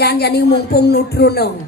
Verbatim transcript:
yang jadi mumpung nutrono.